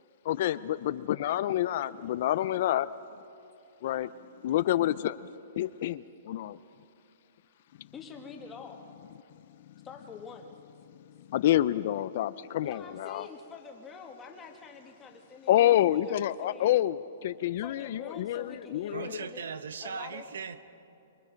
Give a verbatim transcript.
Okay, but, but but not only that, but not only that, right? Look at what it says. Hold on. You should read it all. Start for one. I did read it all, Topsy. Come no, on I'm now. Saying for the room. I'm not trying to be condescending. Oh, you talking about? Uh, oh, can can you read it? You want you want to read it? You want to check that as a shot? He said.